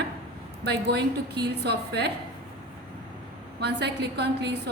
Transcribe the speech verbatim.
by going to Keil software. Once I click on Keil software,